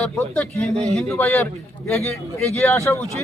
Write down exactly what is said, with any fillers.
প্রত্যেক হিন্দু ভাইয়ের এগিয়ে আসা উচিত।